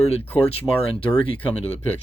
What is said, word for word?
Where did Kortchmar and Durkee come into the picture?